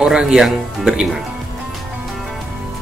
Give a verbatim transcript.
orang yang beriman.